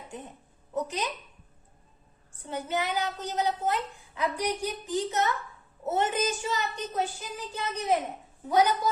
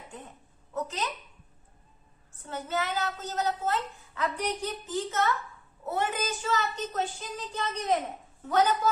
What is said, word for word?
करते हैं। ओके, समझ में आया ना आपको ये वाला पॉइंट। अब देखिए पी का ओल्ड रेशियो आपके क्वेश्चन में क्या गिवन है, वन अपॉन